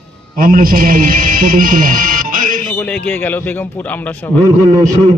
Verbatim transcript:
আমরা সবাই স্টুডেন্ট ছিলাম। গোলে এগিয়ে গেল বেগমপুর আমরা সবাই।